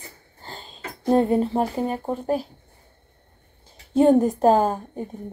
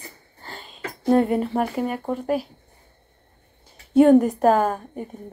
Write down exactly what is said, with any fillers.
No, menos mal que me acordé. ¿Y dónde está el